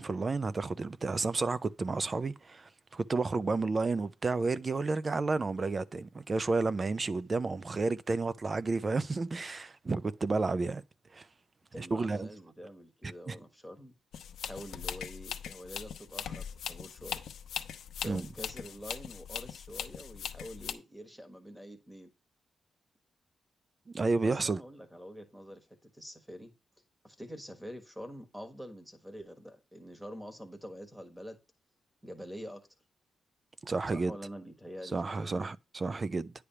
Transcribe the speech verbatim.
في اللاين هتاخد البتاع. اصل انا بصراحه كنت مع اصحابي، فكنت بخرج بقى من اللاين وبتاع، ويرجع يقول لي ارجع اللاين، اقوم راجع تاني. بعد كده شويه لما يمشي قدام اقوم خارج تاني واطلع اجري، فاهم؟ فكنت بلعب يعني. شغل كل الناس هلس. بتعمل كده وانا في شرم. حاول اللي هو ايه، هو يقدر تتأخر في الطابور شوية، فيقوم مم. كاسر اللاين وقارص شوية ويحاول ايه يرشق ما بين اي اتنين. ايوه بس انا بيحصل. هقول لك على وجهة نظري في حتة السفاري. افتكر سفاري في شرم افضل من سفاري غردقة، لان شرم اصلا بطبيعتها البلد جبلية اكتر. صح صح ولا جدا. انا بيتهيألي؟ صح صح صح جدا.